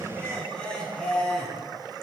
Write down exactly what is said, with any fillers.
(no speech)